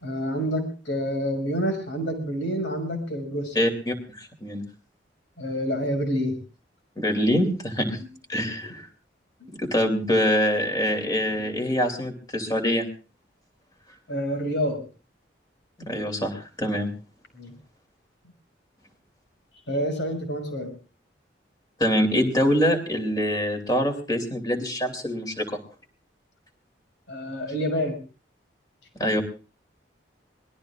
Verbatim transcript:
آه، عندك آه، ميونخ، عندك برلين، عندك بروسيا. إيه، ميونخ ميونخ. آه، لا، هي برلين. برلين تمام. طب آه، آه، إيه هي عاصمة السعودية؟ آه، الرياض. أيوة صح تمام. آه، اسأل انت كمان سؤال. تمام، إيه الدولة اللي تعرف باسم بلاد الشمس المشرقة؟ آه، اليابان. أيوة.